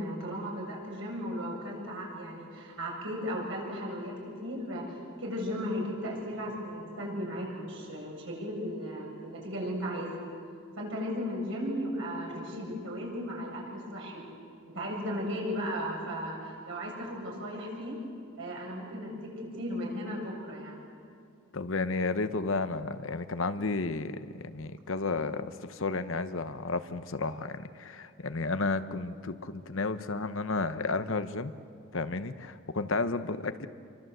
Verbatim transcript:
طالما بدأت جيم ولو كلت ع- يعني عكيت او كلت حلويات كتير، كده الجيم هيجيب تأثير عس- سلبي معاك، مش مش هيجيب ال- النتيجة اللي انت عايزها. فانت لازم الجيم يبقى ماشي بالتوازي مع الاكل الصحي. انت عارف ده مجالي بقى، فلو عايز تاخد نصايح فيه آه، انا ممكن اديك كتير من هنا لبكرة يعني. طب يعني يا ريت والله، انا يعني كان عندي يعني كذا استفسار يعني عايز اعرفهم بصراحة يعني. يعني انا كنت كنت ناوي بصراحة ان انا ارجع الجيم، فاهماني؟ وكنت عايز اظبط اكلي